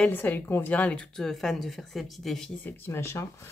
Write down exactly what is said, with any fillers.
Elle, ça lui convient, elle est toute fan de faire ses petits défis, ses petits machins.